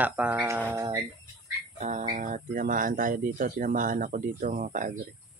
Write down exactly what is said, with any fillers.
Pag uh, tinamaan tayo dito, tinamaan ako dito mga ka-agri.